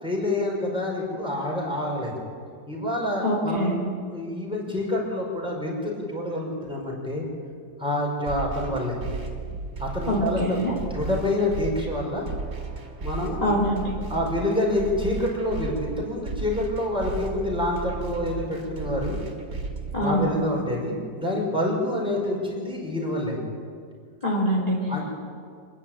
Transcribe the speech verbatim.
Fail అయ్యాను కదా అని ఇప్పుడు ఆగ ఆగలేదు. ఇవాళ మనం ఈవెన్ చీకట్లో కూడా వెలుతురుని చూడగలుగుతున్నామంటే ఆ అతని వల్లే, అతని దృఢమైన దీక్ష వల్ల మనం ఆ వెలుగు అనేది చీకట్లో వెలుగు. ఇంతకుముందు చీకట్లో వాళ్ళకి ఏముంది, లాంతర్లో ఏదో పెట్టుకునేవారు, ఆ విధంగా ఉండేది. దాని బల్బు అనేది వచ్చింది ఈయన వల్లే. అవునండి.